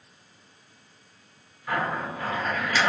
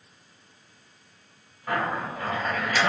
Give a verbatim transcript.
(no speech)